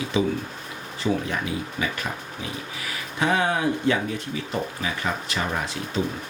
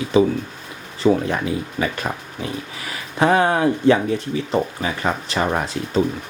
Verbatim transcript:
ตุลช่วงระยะนี้นะครับนี่ถ้าอย่างเดียวที่วิตกนะครับชาวราศีตุล